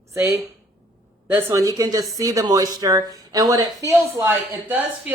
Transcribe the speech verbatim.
See? This one, you can just see the moisture. And what it feels like, it does feel